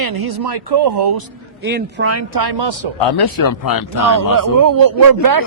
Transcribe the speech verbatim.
And he's my co-host in Primetime Muscle. I miss you on Primetime no, Muscle. We're, we're, we're back